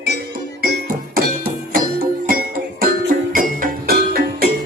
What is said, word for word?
(no speech)